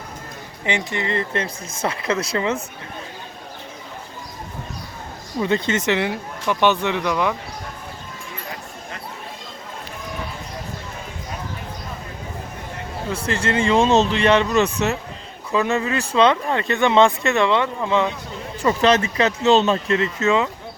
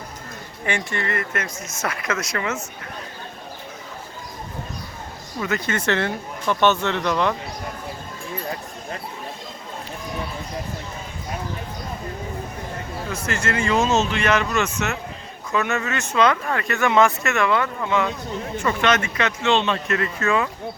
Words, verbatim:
N T V temsilcisi arkadaşımız. Burada kilisenin papazları da var. Göstericilerin yoğun olduğu yer burası. Koronavirüs var. Herkese maske de var ama çok daha dikkatli olmak gerekiyor.